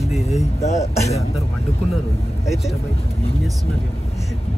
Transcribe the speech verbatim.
అందరు వండుకున్నారు అయితే ఏం చేస్తున్నారు?